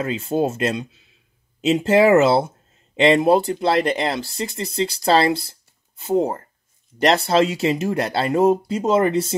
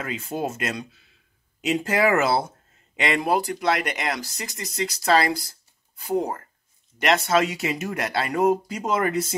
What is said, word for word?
carry four of them in parallel and multiply the amps. sixty-six times four. That's how you can do that. I know people already seen